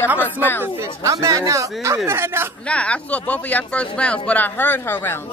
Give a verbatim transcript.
I'm, smoke this bitch. I'm mad now. I'm mad now. Nah, I saw both of y'all first rounds, but I heard her rounds.